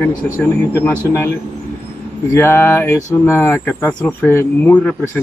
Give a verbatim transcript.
organizaciones internacionales, ya es una catástrofe muy representativa.